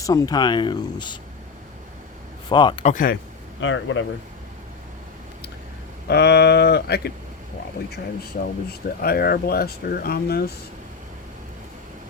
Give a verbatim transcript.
sometimes. Fuck. Okay. Alright, whatever. Uh, I could probably try to salvage the I R blaster on this.